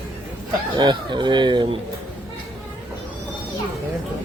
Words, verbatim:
Eh, eh,